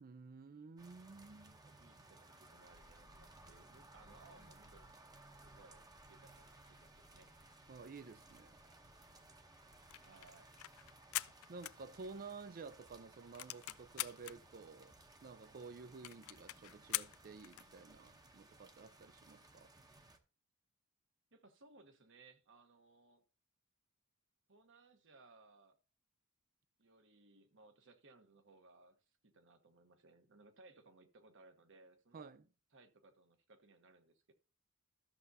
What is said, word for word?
음.あ、いいですね。なんか東南アジアとかのその南国と比べるとなんかこういう雰囲気がちょっと違っていいみたいなのとかってあったりしますか？やっぱそうですね。あの東南アジアより、まあ、私はキアヌズの方が好きだなと思いましたね。なんかタイとかも行ったことあるので、そのはい。タイとかとの比較にはなるんですけど、